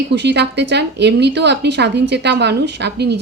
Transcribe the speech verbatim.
খুশি থাকতে চান, এমনিতেও আপনি স্বাধীন চেতা মানুষ, আপনি